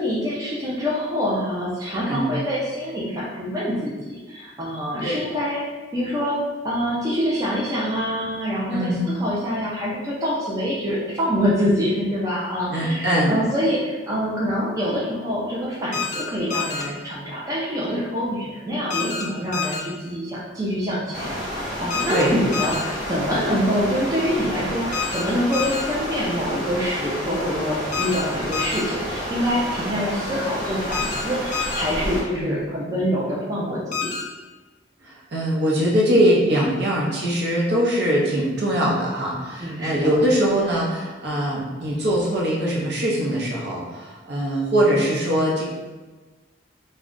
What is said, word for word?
一件事情之后哈，常常会嗯。在心里反复问自己，呃，是应对。该比如说，呃，继续地想一想啊，然后再思考一下呀，还是就到此为止，放过自己，对吧？啊，嗯，呃，嗯。所以，呃，可能有的时候这个反思可以让人成长，但是有的时候原谅也可能让人去继续向继续向前。啊，那你对。呢，怎么能够就是对于你来说，怎么能够去分辨某一个时刻，或者说遇到某一个事情，应该停下来思考做反思，还是就是很温柔地放过自己？嗯，我觉得这两样儿其实都是挺重要的哈。嗯，是呃，的。有的时候呢，呃，你做错了一个什么事情的时候，呃，或者是说这